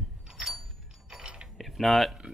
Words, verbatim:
If not,